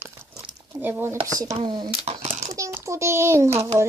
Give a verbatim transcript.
내보냅시다. 푸딩 푸딩 하고